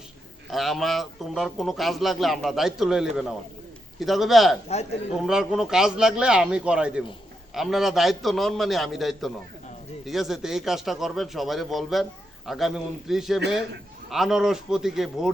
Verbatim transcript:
আমরা তোমরা কোনো কাজ লাগলে আমরা দায়িত্ব লয়ে নেবেন আমার কিতা কইবেন তোমরা কোনো কাজ লাগলে আমি করাই দেব আপনারা দায়িত্ব নন মানে আমি দায়িত্ব নন ঠিক আছে তো এই কাজটা করবেন সবাইকে বলবেন আগামী উনত্রিশে মে আনারস প্রতীকে ভোট